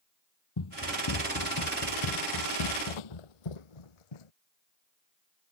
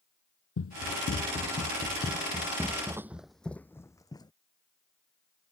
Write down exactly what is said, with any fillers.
(no speech)